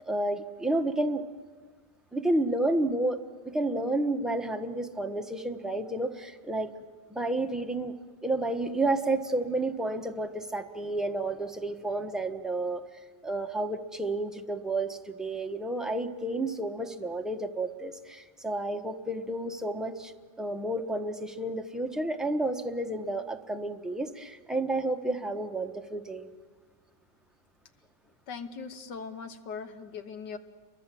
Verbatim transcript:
uh, you know we can we can learn more, we can learn while having this conversation, right? You know, like by reading, you know, by you, you have said so many points about the sati and all those reforms, and uh, uh, how it changed the world today. You know, I gained so much knowledge about this. So I hope we'll do so much uh, more conversation in the future, and as well as in the upcoming days. And I hope you have a wonderful day. Thank you so much for giving your